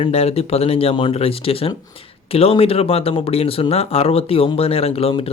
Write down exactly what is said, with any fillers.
ரெண்டாயிரத்தி பதினஞ்சாம் ஆண்டு ரெஜிஸ்ட்ரேஷன். கிலோமீட்டர் பார்த்தோம் அப்படின்னு சொன்னால் அறுபத்தி ஒன்பதாயிரம் கிலோமீட்டர்